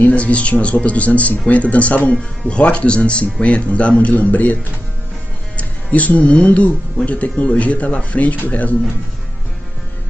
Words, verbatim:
As meninas vestiam as roupas dos anos cinquenta, dançavam o rock dos anos cinquenta, andavam de lambreta. Isso no mundo onde a tecnologia estava à frente do resto do mundo.